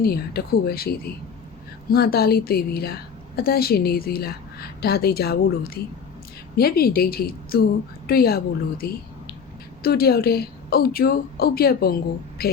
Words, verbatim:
နေရတခုပဲရှိသည်ငါသားလေးသိပြီလားအသက်ရှင်နေသေးလားဒါသိကြဖို့လိုသည်မျက်ပြင်ဒိတ်ထိသူတွေ့ရဖို့လိုသည်သူတယောက်တည်းအုပ်ကျိုးအုပ်ပြက်ပုံကိုဖယ်